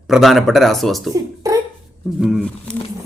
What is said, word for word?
പ്രധാനപ്പെട്ട രാസവസ്തു.